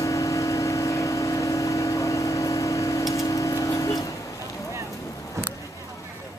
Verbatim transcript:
(no speech)